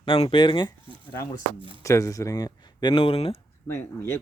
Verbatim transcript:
நான் உங்கள் பேருங்க? ராமகிருஷ்ணன். சரி சரி சரிங்க. என்ன ஊருங்கண்ணா?